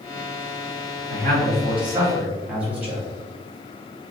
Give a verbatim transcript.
I have therefore to suffer as was Job.